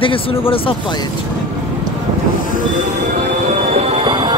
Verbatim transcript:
থেকে শুরু করে সব পাওয়া যাচ্ছে।